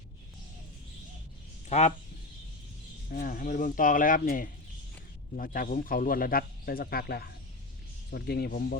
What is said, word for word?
ครับอ่าให้มาเบิ่งต่อกันเลยครับนี่หลังจากผมเข้ารวดระดับไปสักพักแล้วส่วนเก่งนี่ผมบ่